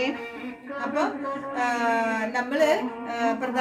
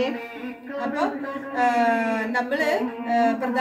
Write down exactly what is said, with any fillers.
അപ്പോൾ നമ്മൾ